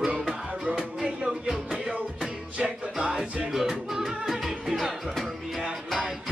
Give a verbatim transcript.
row, I row. Hey yo yo, hey yo, check the thighs below. If you ever heard me act like